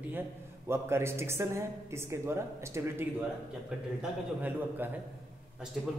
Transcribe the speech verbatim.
है वो आपका रिस्ट्रिक्शन है, किसके द्वारा, स्टेबिलिटी के द्वारा, कि आपका डेल्टा का जो वैल्यू आपका है स्टेबल